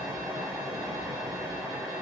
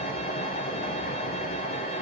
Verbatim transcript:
(no speech)